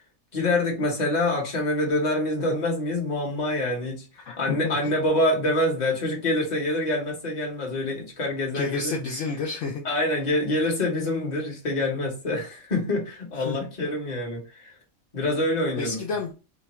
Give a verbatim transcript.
Giderdik mesela, akşam eve döner miyiz dönmez miyiz muamma yani hiç. Anne anne baba demez de, çocuk gelirse gelir, gelmezse gelmez, öyle çıkar gezer gelir. Gelirse bizimdir. Aynen, gel- gelirse bizimdir işte, gelmezse Allah kerim yani. Biraz öyle oynuyorduk Eskiden biz.